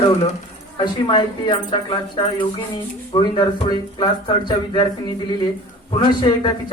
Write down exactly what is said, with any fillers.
अशी माहिती आमच्या क्लासच्या योगिनी गोविंद अरसुळे क्लास थर्डच्या विद्यार्थिनी दिलेली आहे. पुनश्च एकदा तिच्या